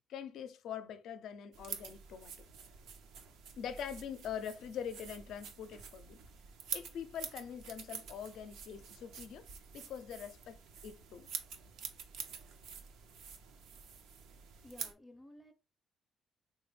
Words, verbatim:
can taste far better than an organic tomato that had been uh, refrigerated and transported for weeks. If people convince themselves organic taste is superior because they respect it too. Yeah, you know, like